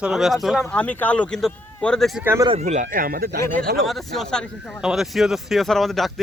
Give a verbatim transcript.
ব্যস্ত। আমি কালো, কিন্তু পরে দেখছি ক্যামেরা ভুলা। আমাদের আমাদের সিও স্যার আমাদের সিও স্যার আমাদের ডাকতে